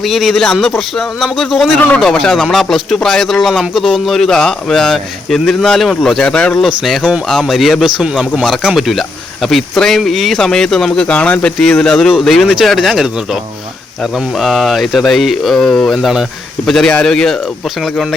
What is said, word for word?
ഈ രീതിയിൽ അന്ന് പ്രശ്നം നമുക്ക് തോന്നിയിട്ടുണ്ട് കേട്ടോ. പക്ഷെ നമ്മുടെ ആ പ്ലസ് ടു പ്രായത്തിലുള്ള നമുക്ക് തോന്നുന്ന ഒരു ഇതാ. എന്നിരുന്നാലും ഉണ്ടല്ലോ ചേട്ടായോടുള്ള സ്നേഹവും ആ മരിയ ബസ്സും നമുക്ക് മറക്കാൻ പറ്റൂല. അപ്പോൾ ഇത്രയും ഈ സമയത്ത് നമുക്ക് കാണാൻ പറ്റിയതിൽ അതൊരു ദൈവനിശ്ചയമായിട്ട് ഞാൻ കരുതുന്നു കേട്ടോ. കാരണം ചേട്ടാ ഈ എന്താണ് ഇപ്പോൾ ചെറിയ ആരോഗ്യ പ്രശ്നങ്ങളൊക്കെ ഉണ്ടെങ്കിൽ